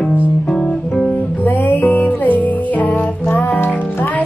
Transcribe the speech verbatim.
(no speech)